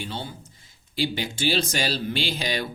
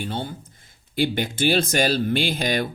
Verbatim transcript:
genome, a bacterial cell may have